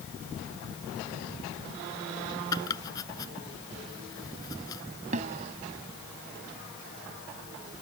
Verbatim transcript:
(no speech)